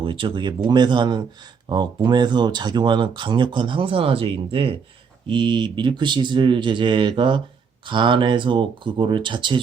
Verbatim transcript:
있죠. 그게 몸에서 하는 어, 몸에서 작용하는 강력한 항산화제인데 이 밀크시슬 제제가 간에서 그거를 자체